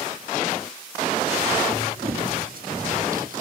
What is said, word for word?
(no speech)